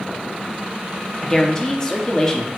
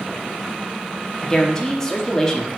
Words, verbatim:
Guaranteed circulation.